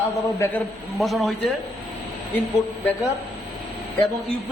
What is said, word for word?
আলাদাভাবে ব্যাকার বসানো হয়েছে, ইনপুট ব্যাকার এবং ইউপি